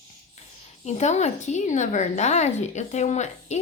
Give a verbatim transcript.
Então, aqui, na verdade, eu tenho uma